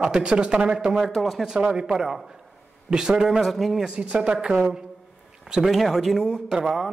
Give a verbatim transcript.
A teď se dostaneme k tomu, jak to vlastně celé vypadá. Když sledujeme zatmění měsíce, tak přibližně hodinu trvá,